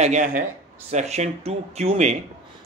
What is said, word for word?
गया है section two Q में